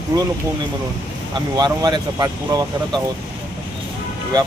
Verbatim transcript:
तुळून होऊ नये म्हणून आम्ही वारंवार याचा पाठपुरावा करत आहोत. व्याप